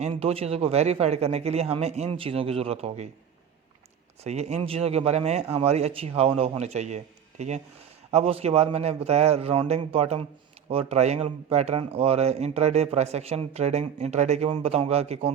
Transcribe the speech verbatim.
इन दो चीज़ों को वेरीफाइड करने के लिए हमें इन चीज़ों की ज़रूरत होगी। सही है, इन चीज़ों के बारे में हमारी अच्छी हाउ नो होनी चाहिए। ठीक है, अब उसके बाद मैंने बताया राउंडिंग बॉटम और ट्रायंगल पैटर्न और intraday price action trading. Intraday के मैं बताऊंगा कि कौन